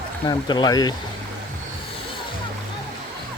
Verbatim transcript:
น้ำจะไหล